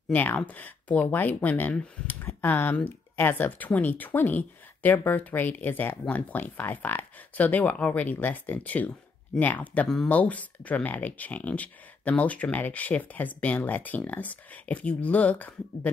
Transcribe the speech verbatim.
Now, for white women, um, as of twenty twenty, their birth rate is at one point five five. So they were already less than two. Now, the most dramatic change, the most dramatic shift has been Latinas. If you look, the